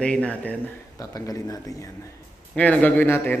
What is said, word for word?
Lay natin, tatanggalin natin yan. Ngayon, ang gagawin natin,